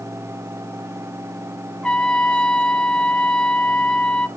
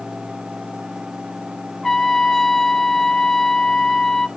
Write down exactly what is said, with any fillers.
(no speech)